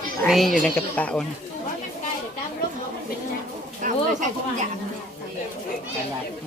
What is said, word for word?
นี่อยู่ในกระเป๋านะ